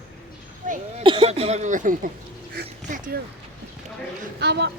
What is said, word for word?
Wait. Awak